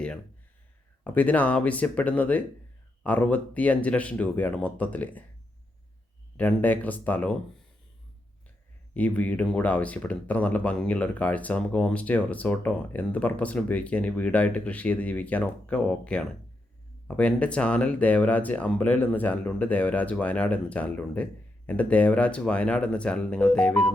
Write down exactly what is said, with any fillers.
ആണ്. അപ്പോൾ ഇതിന് ആവശ്യപ്പെടുന്നത് അറുപത്തി അഞ്ച് ലക്ഷം രൂപയാണ് മൊത്തത്തിൽ. രണ്ട് ഏക്കർ സ്ഥലവും ഈ വീടും കൂടെ ആവശ്യപ്പെടും. ഇത്ര നല്ല ഭംഗിയുള്ള ഒരു കാഴ്ച. നമുക്ക് ഹോം സ്റ്റേയോ റിസോർട്ടോ എന്ത് പർപ്പസിനും ഉപയോഗിക്കാൻ, ഈ വീടായിട്ട് കൃഷി ചെയ്ത് ജീവിക്കാനൊക്കെ ഓക്കെയാണ്. അപ്പോൾ എൻ്റെ ചാനൽ ദേവരാജ് അമ്പലയിൽ എന്ന ചാനലുണ്ട്, ദേവരാജ് വയനാട് എന്ന ചാനലുണ്ട്. എൻ്റെ ദേവരാജ് വയനാട് എന്ന ചാനൽ നിങ്ങൾ ദയവ് ചെയ്ത്